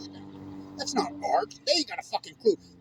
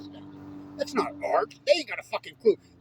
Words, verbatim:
That's not art. They ain't got a fucking clue.